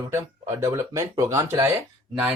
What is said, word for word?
development programme चलाए